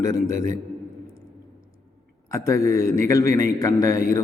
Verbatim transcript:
கொண்டிருந்தது. அத்தகு நிகழ்வினை கண்ட இரு